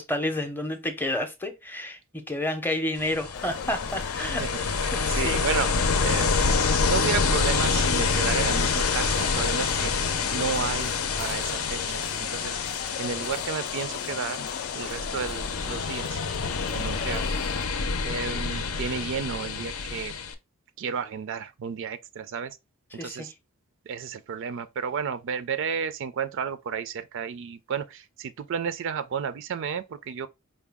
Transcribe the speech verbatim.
postales en dónde te quedaste y que vean que hay dinero. Sí, bueno, eh, no hubiera problemas si me quedara en mi casa. El problema es que no hay para esa fecha. Entonces, en el lugar que me pienso quedar el resto de los días, eh, tiene lleno el día que quiero agendar un día extra, ¿sabes? Entonces, sí, sí. Ese es el problema. Pero bueno, ver, veré si encuentro algo por ahí cerca. Y bueno, si tú planeas ir a Japón, avísame, ¿eh? Porque yo